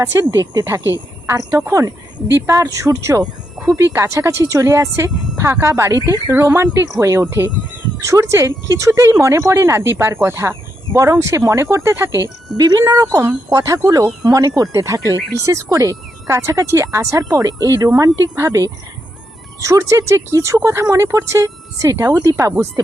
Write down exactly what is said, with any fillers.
কাছে দেখতে থাকে। আর তখন দীপা আর সূর্য খুবই কাছাকাছি চলে আসে, ফাঁকা বাড়িতে রোমান্টিক হয়ে ওঠে। সূর্যের কিছুতেই মনে পড়ে না দীপার কথা, বরং সে মনে করতে থাকে বিভিন্ন রকম কথাগুলো মনে করতে থাকে। বিশেষ করে কাছাকাছি আসার পর এই রোমান্টিকভাবে সূর্যের যে কিছু কথা মনে পড়ছে সেটাও দীপা বুঝতে